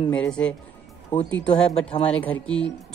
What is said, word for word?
मेरे से होती तो है, बट हमारे घर की